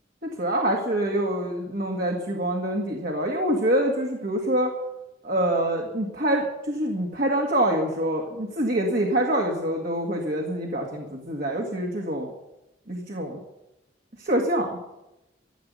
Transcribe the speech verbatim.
那主要还是又弄在聚光灯底下吧，因为我觉得就是比如说，呃，你拍就是你拍张照，有时候你自己给自己拍照，有时候都会觉得自己表情不自在，尤其是这种就是这种摄像。